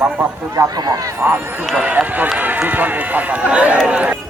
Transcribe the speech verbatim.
বামপক্ষ যে আক্রমণ আর সুন্দর একদল দুজনের